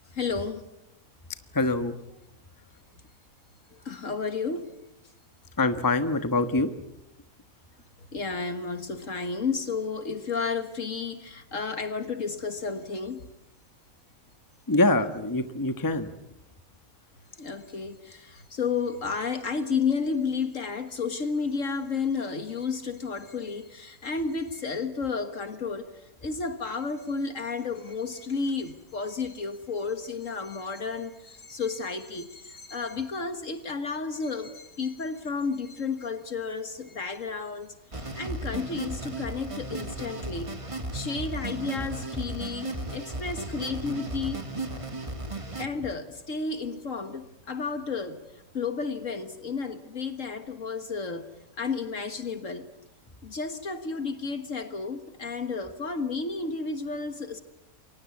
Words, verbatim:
Hello, Hello, how are you? I'm fine. What about you? Yeah, I'm also fine. So, if you are free, uh, I want to discuss something. Yeah, you you can. Okay. So, I, I genuinely believe that social media, when uh, used thoughtfully and with self uh, control, is a powerful and mostly positive force in a modern society uh, because it allows uh, people from different cultures, backgrounds, and countries to connect instantly, share ideas freely, express creativity, and uh, stay informed about uh, global events in a way that was uh, unimaginable just a few decades ago. And uh, for many individuals,